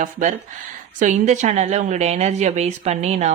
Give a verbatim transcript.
Of birth. So இந்த சேனலில் உங்களுடைய எனர்ஜியை பேஸ் பண்ணி நான்